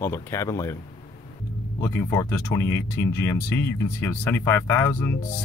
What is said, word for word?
other cabin lighting. Looking for this twenty eighteen G M C, you can see it was seventy-five thousand dollars.